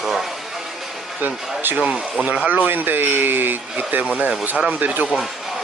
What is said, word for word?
지금 오늘 할로윈데이이기 때문에 뭐 사람들이 조금